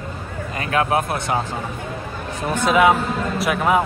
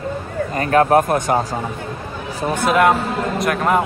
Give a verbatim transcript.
and got buffalo sauce on them. So we'll sit down, check them out.